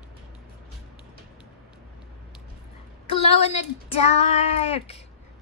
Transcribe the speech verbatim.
Glow in the dark.